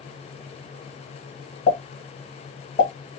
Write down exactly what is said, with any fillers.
(no speech)